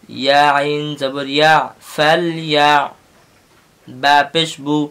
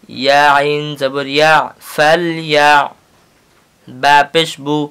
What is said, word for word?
Ya ayn zabur ya, fel ya. Ba pesh bu,